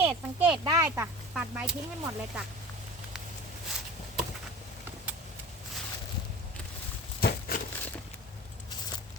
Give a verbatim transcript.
สังเกตได้จ้ะตัดใบทิ้งให้หมดเลยจ้ะ